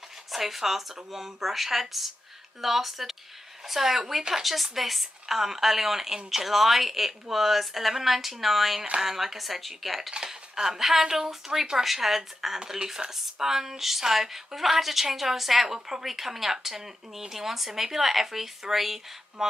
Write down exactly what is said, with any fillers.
so far sort of one brush heads lasted. So we purchased this um, early on in July. It was eleven ninety-nine, and like I said, you get um, the handle, three brush heads, and the loofah sponge. So we've not had to change ours yet. We're probably coming up to needing one, so maybe like every three months